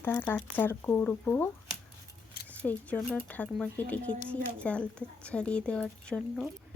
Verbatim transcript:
তার আচার করব, সেই জন্য ঠাকুমাকে ডেকেছি জাল ছাড়িয়ে দেওয়ার জন্য।